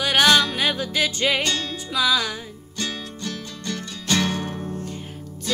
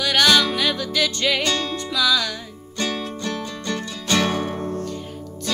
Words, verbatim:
but I'll never dare change mine.